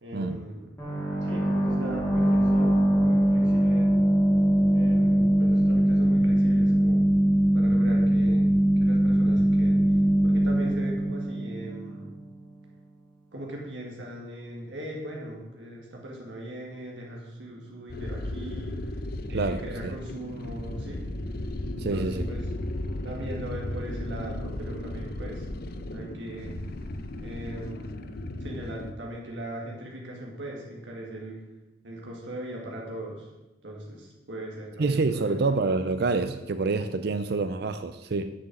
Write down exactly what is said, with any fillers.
Em, Mm. sí, como que está muy flexi- muy flexible, em, pues los trámites son muy flexibles como para lograr que, que las personas se queden, porque también se ven como así, em, como que piensan en, hey, bueno, eh, esta persona viene, deja su, su dinero aquí, eh, Claro, crea sí. consumo, ¿sí? Sí, sí, Entonces, sí. pues también lo ven por ese lado, ¿no? Pero también, pues, hay que em, señalar también que la gentrificación, pues, encarece el, el costo de vida para todos. Entonces, puede ser Sí, también un sí, sobre todo problema. para los locales, que por ahí hasta tienen sueldos más bajos, sí.